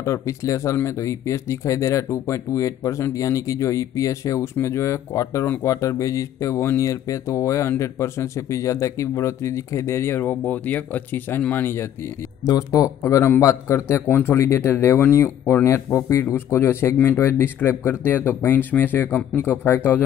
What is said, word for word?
और पिछले साल में तो ईपीएस दिखाई दे रहा है two point two eight percent, यानी कि जो ईपीएस है उसमें जो है क्वार्टर ऑन क्वार्टर बेसिस पे वन ईयर पे तो वो है हंड्रेड परसेंट से भी ज़्यादा की बढ़ोतरी दिखाई दे रही है और वो बहुत ही एक अच्छी साइन मानी जाती है। दोस्तों अगर हम बात करते हैं कंसोलिडेटेड रेवेन्यू और नेट प्रॉफिट, उसको जो सेगमेंट वाइज डिस्क्राइब करते हैं तो पेंट्स में से कंपनी को फाइव थाउजेंड